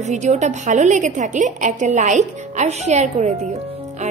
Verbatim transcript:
ভিডিওটা ভালো লেগে থাকলে একটা লাইক আর শেয়ার করে দিও।